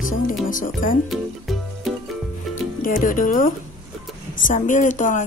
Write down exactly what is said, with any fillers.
langsung dimasukkan, diaduk dulu sambil dituang lagi